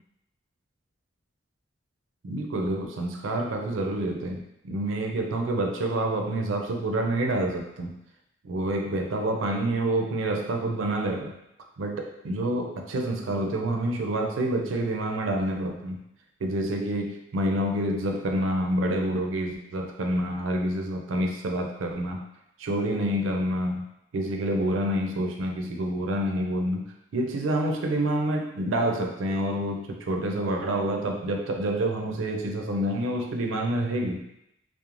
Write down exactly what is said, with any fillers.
बिल्कुल देखो, संस्कार काफी जरूरी होते हैं। मैं ये कहता हूँ कि बच्चे को आप अपने हिसाब से पूरा नहीं डाल सकते। वो एक बहता हुआ पानी है, वो अपनी रास्ता खुद बना लेगा। बट जो अच्छे संस्कार होते हैं वो हमें शुरुआत से ही बच्चे के दिमाग में डालने पड़ते हैं। कि जैसे कि महिलाओं की इज्जत करना, बड़े बूढ़ों की इज्जत करना, हर किसी से तमीज से बात करना, चोरी नहीं करना, किसी के लिए बुरा नहीं सोचना, किसी को बुरा नहीं बोलना। ये चीज़ें हम उसके दिमाग में डाल सकते हैं, और वो जब छोटे से बड़ा होगा, तब जब तक जब जब हम उसे ये चीज़ें समझाएंगे वो उसके दिमाग में रहेगी।